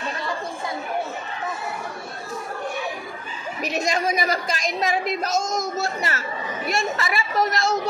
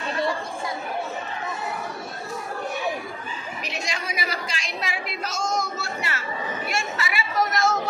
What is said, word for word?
Bilisan mo na magkain, Marby, mauubot na. Yun, harap ko, naubot.